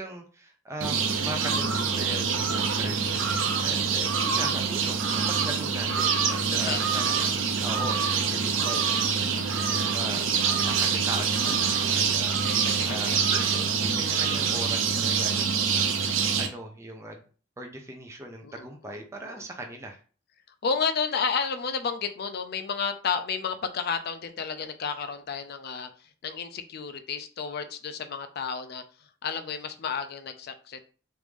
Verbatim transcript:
Yung, um, makakatulong sa'yo siyempre, eh, eh, nakakatulong kapag lalo natin sa sa oo, spiritual, diba, makakitaan naman nagka may kanya-kanyang oras talaga yung ano, yung, ah, or definition ng Mm. tagumpay para sa kanila. Oo nga 'no, na alam mo nabanggit mo 'no, may mga ta may mga pagkakataon din talaga nagkakaroon tayo ng, ah, ng insecurities towards dun sa mga tao na alam mo yun, mas maagang nag-succeed